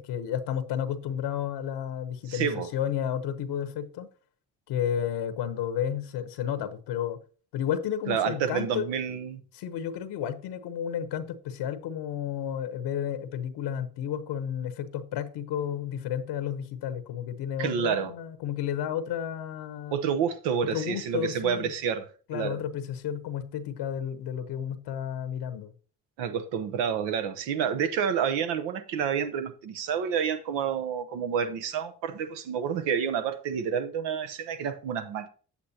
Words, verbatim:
que ya estamos tan acostumbrados a la Sí, po. digitalización y a otro tipo de efectos que cuando ves se, se nota, pues, pero, pero igual tiene como Claro, su antes del dos encanto. mil. Sí, pues yo creo que igual tiene como un encanto especial como ver películas antiguas con efectos prácticos diferentes a los digitales, como que tiene Claro. otra, como que le da otra, Otro gusto, por otro así decirlo, que gusto, se puede sí, apreciar. claro, otra Claro. apreciación como estética del- de lo que uno está mirando. Acostumbrado, claro. Sí, me- de hecho, habían algunas que la habían remasterizado y le habían como, como modernizado un par de cosas. Me acuerdo que había una parte literal de una escena que eran como unas, ma-